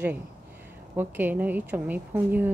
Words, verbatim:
rẻ ok nơi ít trồng mấy phong như